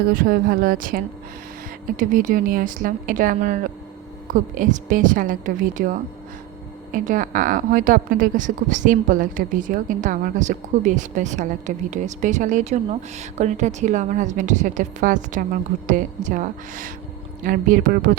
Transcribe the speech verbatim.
সবাই ভালো আছেন। একটা ভিডিও নিয়ে আসলাম, এটা আমার খুব স্পেশাল একটা ভিডিও। এটা হয়তো আপনাদের কাছে খুব সিম্পল একটা ভিডিও, কিন্তু আমার কাছে খুব স্পেশাল একটা ভিডিও। স্পেশাল এই জন্য কারণ এটা ছিল আমার হাজব্যান্ডের সাথে ফার্স্ট আমার ঘুরতে যাওয়া, আর বিয়ের পরে প্রথম